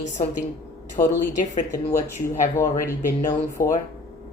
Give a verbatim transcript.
something totally different than what you have already been known for.